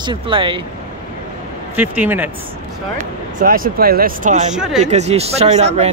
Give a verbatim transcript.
should play fifty minutes. Sorry? So I should play less time because you showed up randomly.